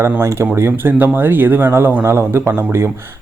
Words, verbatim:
கடன் வாங்கிக்க முடியும். ஸோ இந்த மாதிரி எது வேணாலும் அவங்களால வந்து பண்ண முடியும்.